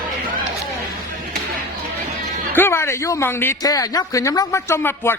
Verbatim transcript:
คือว่าได้อยู่มองดีแท้ยับขึ้นยำลงมาจมมาปวด